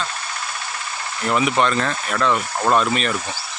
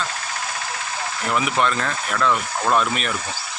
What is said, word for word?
நீங்கள் வந்து பாருங்கள், இடம் அவ்வளோ அருமையாக இருக்கும்.